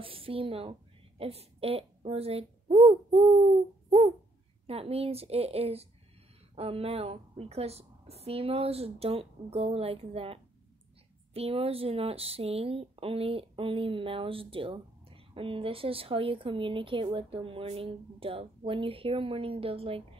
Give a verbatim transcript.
female. If it was like woo woo woo, that means it is a male, because females don't go like that. Females do not sing, only only males do. And this is how you communicate with the mourning dove. When you hear a mourning dove like